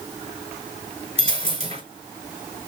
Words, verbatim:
(no speech)